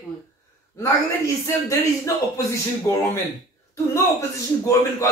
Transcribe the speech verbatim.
Nagaland itself, there is no opposition government. To no opposition government